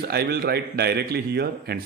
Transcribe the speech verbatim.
I will write directly here and